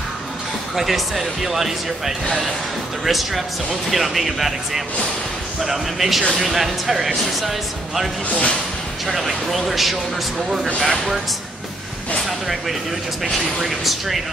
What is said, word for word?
Like I said, it would be a lot easier if I had the wrist strap, so once again I'm being a bad example. But um, and make sure during that entire exercise, a lot of people try to like roll their shoulders forward or backwards. That's not the right way to do it. Just make sure you bring them straight up.